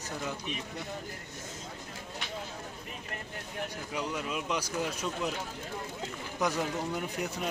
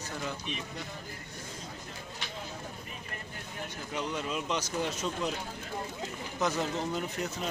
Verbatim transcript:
Sarı kuyruklar. Çakallar var, baskalar çok var pazarda, onların fiyatını